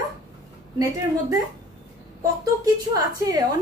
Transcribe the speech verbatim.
নেটের মধ্যে কত কিছু আছে।